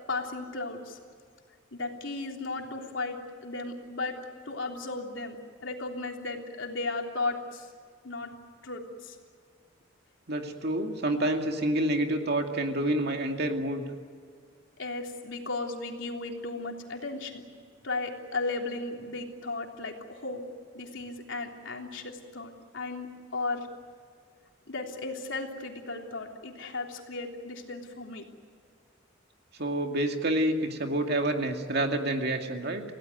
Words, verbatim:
passing clouds. The key is not to fight them but to observe them, recognize that they are thoughts, not truths. That's true. Sometimes a single negative thought can ruin my entire mood. Yes, because we give it too much attention. Try uh, labeling the thought like, oh, this is an anxious thought, and or that's a self-critical thought. It helps create distance for me. So basically, it's about awareness rather than reaction, right?